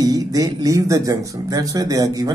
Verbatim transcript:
they leave the junction. That's why they are given